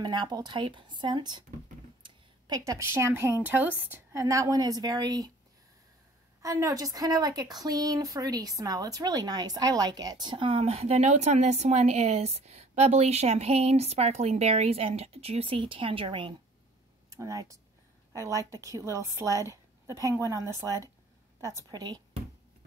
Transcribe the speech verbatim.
an apple type scent. Picked up Champagne Toast, and that one is very, I don't know, just kind of like a clean, fruity smell. It's really nice. I like it. Um, the notes on this one is bubbly champagne, sparkling berries, and juicy tangerine. And I, I like the cute little sled, the penguin on the sled. That's pretty.